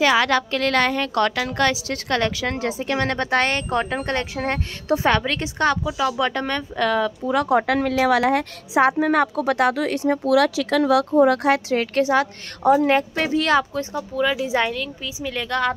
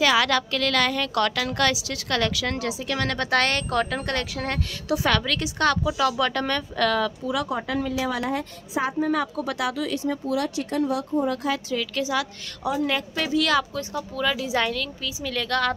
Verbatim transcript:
आज आपके लिए लाए हैं कॉटन का स्टिच कलेक्शन। जैसे कि मैंने बताया कॉटन कलेक्शन है तो फैब्रिक इसका आपको टॉप बॉटम में पूरा कॉटन मिलने वाला है। साथ में मैं आपको बता दूं इसमें पूरा चिकन वर्क हो रखा है थ्रेड के साथ, और नेक पे भी आपको इसका पूरा डिजाइनिंग पीस मिलेगा। आप